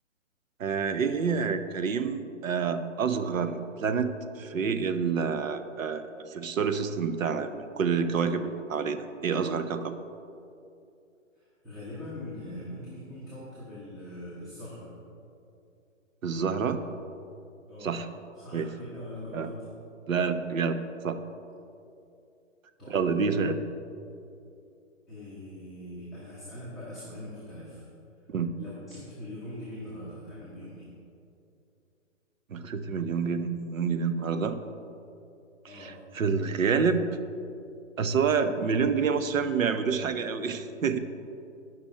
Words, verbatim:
آآ إيه هي يا كريم آآ أصغر planet في ال آآ في الsolar system بتاعنا من كل الكواكب اللي حوالينا، إيه أصغر كوكب؟ غالبًا آه، ممكن يكون كوكب ال الزهرة. الزهرة؟ صح، آه، صح ماشي. كده والّا أنا آه، غلط؟ لا، لأ جدع صح. يالّا طيب، اديني سؤال. آآ أنا هاسألك بقى سؤال مختلف، إمم. لو كسبت مليون جنيه النهارده هتعمل بيهم إيه؟ لو كسبت مليون جنيه مليون جنيه النهارده، آه، في الغالب أصل هو مليون جنيه مصري فاهم ما يعملوش حاجة أوي.